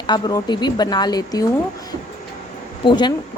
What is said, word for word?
अब रोटी भी बना लेती हूँ पूजन